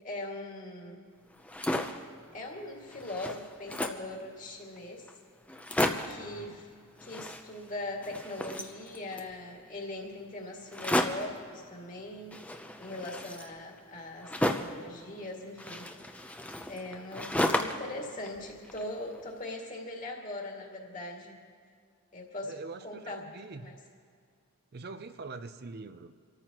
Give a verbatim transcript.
é um, é um filósofo, pensador chinês que, que estuda tecnologia, ele entra em temas filosóficos também, em relação às tecnologias, enfim. É muito interessante. Tô, tô conhecendo ele agora, na verdade. Eu posso É, Eu acho que eu já contar um pouco ouvi, mais. eu já ouvi falar desse livro.